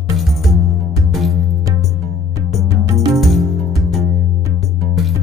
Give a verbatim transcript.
(no speech)